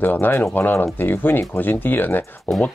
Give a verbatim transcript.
ではないのかななんていうふうに個人的にはね、思っ